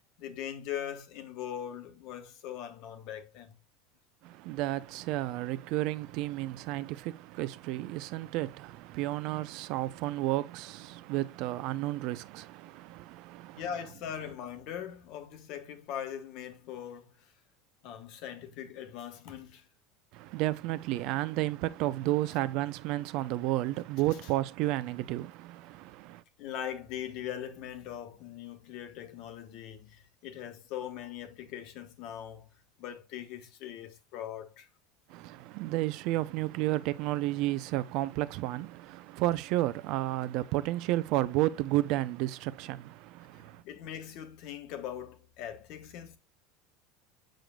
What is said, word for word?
The dangers involved were so unknown back then. That's a recurring theme in scientific history, isn't it? Pioneers often works with uh, unknown risks. Yeah, it's a reminder of the sacrifices made for um, scientific advancement. Definitely, and the impact of those advancements on the world, both positive and negative. Like the development of nuclear technology, it has so many applications now, but the history is fraught. The history of nuclear technology is a complex one, for sure. Uh, the potential for both good and destruction. It makes you think about ethics in